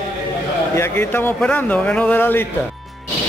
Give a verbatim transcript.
Y aquí estamos esperando que nos dé la lista.